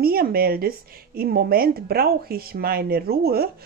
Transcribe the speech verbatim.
mir meldest, im Moment brauche ich meine Ruhe